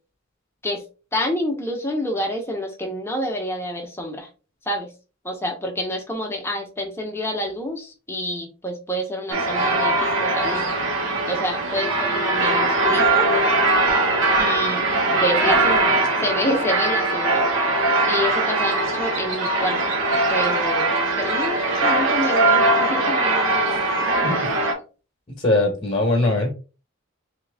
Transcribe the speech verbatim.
que están incluso en lugares en los que no debería de haber sombra, ¿sabes? O sea, porque no es como de, ah, está encendida la luz y pues puede ser una zona muy X, ¿sabes? O sea, puede estar como medio oscurito y ves la sombra, se ve, se ve la sombra. Y eso pasa mucho en mi cuarto. Pero, pero no, nunca me lo O sea, no, bueno, a ver.